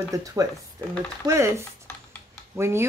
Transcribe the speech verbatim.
the twist. And the twist, when you